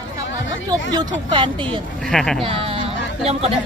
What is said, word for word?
YouTube fan tiền nhầm còn